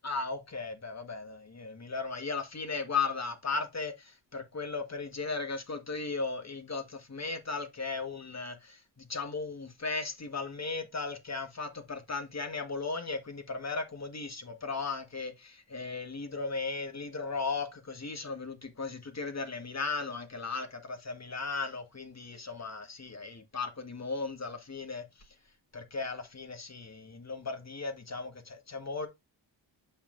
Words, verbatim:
Ah, ok, beh, vabbè, dai, io, Emilia Romagna, io alla fine, guarda, a parte per quello, per il genere che ascolto io, il Gods of Metal, che è un, eh, diciamo, un festival metal che hanno fatto per tanti anni a Bologna e quindi per me era comodissimo, però anche eh, l'Hydro Me- l'Hydro Rock, così, sono venuti quasi tutti a vederli a Milano, anche l'Alcatraz è a Milano, quindi insomma, sì, il parco di Monza alla fine, perché alla fine sì, in Lombardia diciamo che c'è c'è molto.